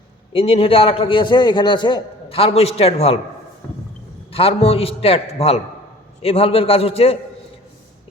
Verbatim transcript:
Engine হেডে আর একটা কি আছে, এখানে আছে থার্মোস্ট্যাট ভালভ। থার্মোস্ট্যাট ভালভ, এই ভালভের কাজ হচ্ছে